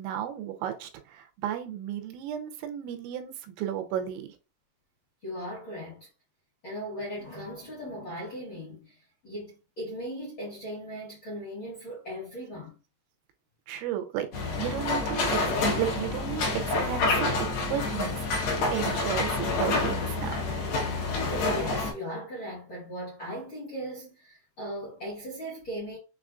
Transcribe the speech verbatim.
now watched by millions and millions globally. You are correct. You know, when it comes to the mobile gaming, it, it made entertainment convenient for everyone. True, like you don't need to ex- like you don't need expensive equipment to enjoy simple games now. Yes, you are correct. But what I think is uh, excessive gaming.